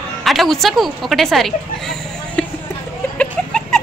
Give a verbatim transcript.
అట్లా గుచ్చకు ఒకటేసారి.